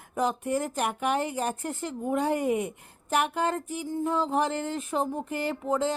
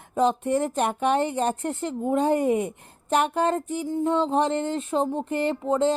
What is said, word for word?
রথের চাকায় গেছে সে গুড়ায়ে, চাকার চিহ্ন ঘরের সম্মুখে পড়ে